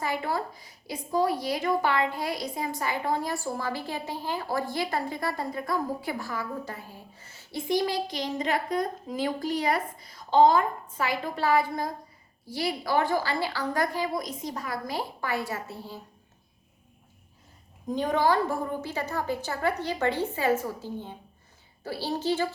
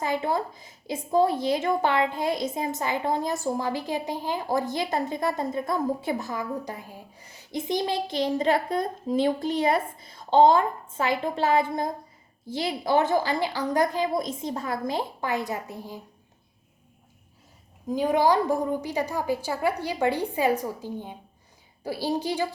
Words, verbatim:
साइटोन, इसको ये जो पार्ट है इसे हम साइटोन या सोमा भी कहते हैं और ये तंत्रिका तंत्र का मुख्य भाग होता है। इसी में केंद्रक, न्यूक्लियस और साइटोप्लाज्म ये और जो अन्य अंगक हैं वो इसी भाग में पाए जाते हैं। न्यूरॉन बहुरूपी तथा अपेक्षाकृत ये बड़ी सेल्स होती हैं, तो इनकी जो